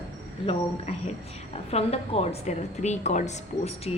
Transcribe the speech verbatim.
log आहे. From the chords there are three chords post